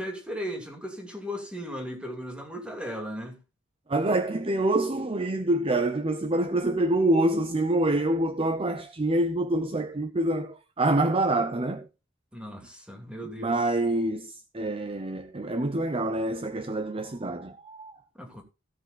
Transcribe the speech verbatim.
é diferente, eu nunca senti um ossinho ali, pelo menos na mortadela, né? Mas aqui tem osso moído, cara. Tipo assim, parece que você pegou o osso assim, moeu, botou uma pastinha e botou no saquinho, fez a, a mais barata, né? Nossa, meu Deus. Mas é, é muito legal, né? Essa questão da diversidade. Ah,